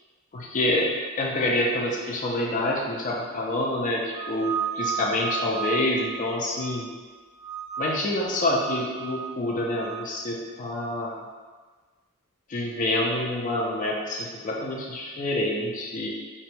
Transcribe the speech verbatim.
Porque entraria toda essa questão da idade que a gente tava falando, né? Tipo, fisicamente talvez, então assim. Imagina só que loucura, né? Você tá vivendo numa, numa época assim, completamente diferente.